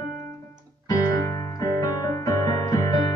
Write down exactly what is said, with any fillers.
(no speech)